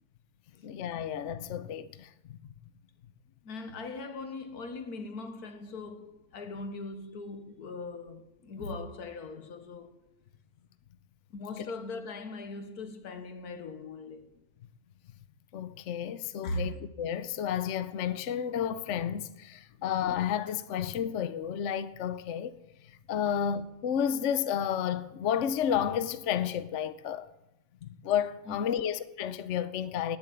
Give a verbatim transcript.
Yeah, yeah, that's so great. And I have only only minimum friends, so I don't use to uh, go outside also. So most Great. of the time I used to spend in my room only. Okay, so great to hear. So, as you have mentioned, uh, friends, uh, I have this question for you. Like, okay, uh, who is this? Uh, what is your longest friendship? Like, uh, what? How many years of friendship you have been carrying?